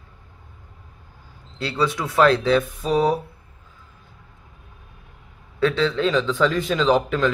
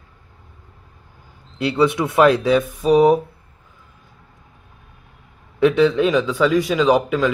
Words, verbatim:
equals to five. Therefore, it is, you know, the solution is optimal.